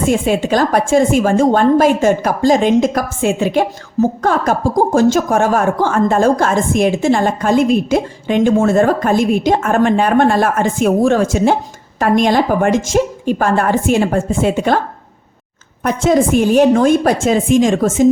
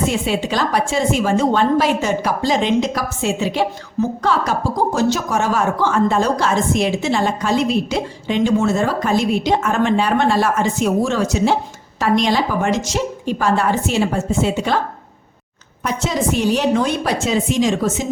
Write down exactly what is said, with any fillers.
சேர்த்துக்கலாம். பச்சரிசி வந்து ஒன் பை தேர்ட் கப்பில் ரெண்டு கப் சேர்த்துருக்கேன். முக்கால் கப்புக்கும் கொஞ்சம் குறைவாக இருக்கும். அந்த அளவுக்கு அரிசி எடுத்து நல்லா கழுவிட்டு ரெண்டு மூணு தடவை கழுவிட்டு அரை மணி நேரமாக நல்லா அரிசியை ஊற வச்சுருந்தேன். தண்ணியெல்லாம் இப்போ வடித்து இப்போ அந்த அரிசியை நம்ம சேர்த்துக்கலாம். பச்சரிசியிலேயே நொய் பச்சரிசின்னு இருக்கும். சின்ன